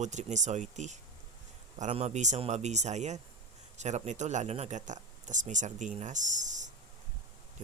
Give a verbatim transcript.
food trip ni Soity. Para mabisang mabisa yan. Sarap nito, lalo na gata. Tapos may sardinas.